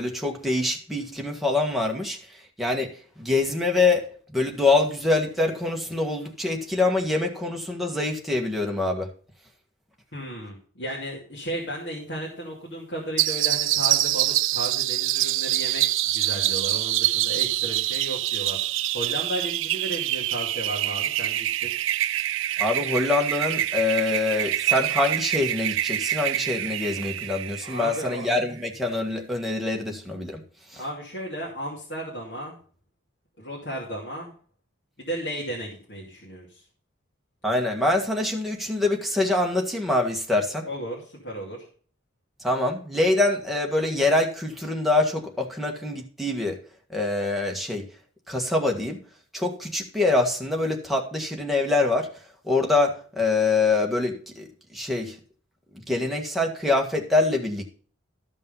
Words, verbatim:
Böyle çok değişik bir iklimi falan varmış. Yani gezme ve böyle doğal güzellikler konusunda oldukça etkili ama yemek konusunda zayıf diyebiliyorum abi. Hmm. Yani şey, ben de internetten okuduğum kadarıyla öyle hani taze balık, taze deniz ürünleri yemek güzel diyorlar. Onun dışında ekstra bir şey yok diyorlar. Hollanda ile ilgili verebileceğin tavsiye var mı abi? Sen gittin. Abi Hollanda'nın eee, sen hangi şehrine gideceksin? Hangi şehrine gezmeyi planlıyorsun? Ben Abi, sana yer ve mekan öne- önerileri de sunabilirim. abi şöyle Amsterdam'a, Rotterdam'a, bir de Leyden'e gitmeyi düşünüyoruz. Aynen. Ben sana şimdi üçünü de bir kısaca anlatayım mı abi istersen? Olur, süper olur. Tamam. Leyden e, böyle yerel kültürün daha çok akın akın gittiği bir e, şey kasaba diyeyim. Çok küçük bir yer aslında. Böyle tatlı şirin evler var. Orada e, böyle ki- şey geleneksel kıyafetlerle birlikte